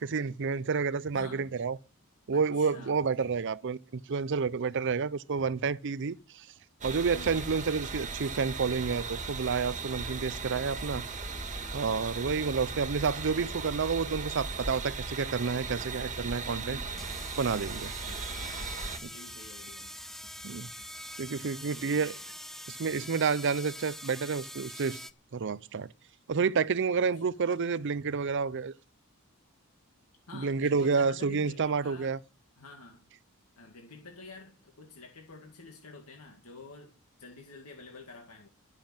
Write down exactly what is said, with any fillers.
किसी इन्फ्लुएंसर वगैरह से हाँ। मार्केटिंग कराओ। वो वो अच्छा। वो बेटर रहेगा, आपको इन्फ्लुएंसर बेटर रहेगा कि उसको वन टाइम फी दी, और जो भी अच्छा इन्फ्लुएंसर है जिसकी अच्छी फैन फॉलोइंग है तो उसको बुलाया, उसको नमकीन टेस्ट कराया अपना, और वही मतलब उसने अपने हिसाब से जो भी उसको करना होगा वो तो उनको साथ पता होता है कैसे क्या करना है, कैसे क्या करना है, कंटेंट बना देंगे। जी सही है भैया। क्योंकि फिर क्योंकि ये इसमें इसमें डाल जाने से अच्छा बेटर है उससे उससे करो आप स्टार्ट। और थोड़ी पैकेजिंग वगैरह इंप्रूव करो, जैसे ब्लिंकिट वगैरह हो गया, हाँ ब्लिंकिट हो ब्लिंकिट पे गया, मतलब स्विगी कि इंस्टामार्ट हो हाँ। गया। हाँ हाँ ब्लिंकिट पे तो यार कुछ सिलेक्टेड प्रोडक्ट्स ही लिस्टेड होते हैं ना, जो जल्दी से जल्दी अवेलेबल करा पाए वो।